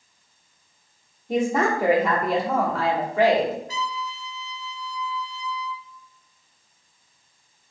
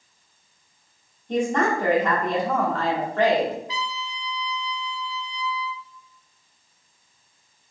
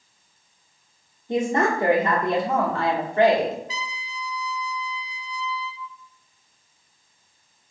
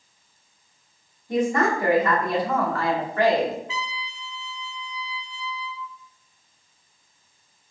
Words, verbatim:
He is not very happy at home, I am afraid.